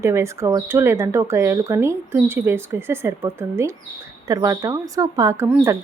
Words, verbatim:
వేసుకోవచ్చు, లేదంటే ఒక ఎలుకని తుంచి వేసుకేస్తే సరిపోతుంది. తర్వాత సో పాకం దగ్గర